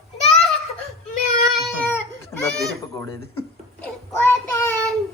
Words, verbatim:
ਨਾ ਮੇਰੇ ਪਕੌੜੇ ਦੇ ਕੋਈ